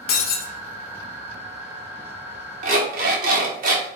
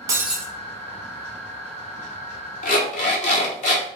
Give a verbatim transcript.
(no speech)